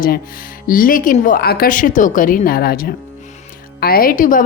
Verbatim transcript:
हैं, लेकिन वो आकर्षित होकर ही नाराज हैं। आई आई टी बाबा